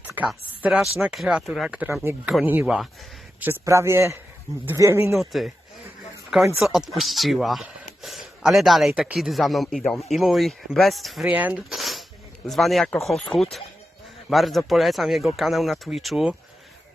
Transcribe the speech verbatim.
Taka straszna kreatura, która mnie goniła przez prawie dwie minuty. W końcu odpuściła. Ale dalej te kidy za mną idą. I mój best friend, zwany jako Hoskut, bardzo polecam jego kanał na Twitchu.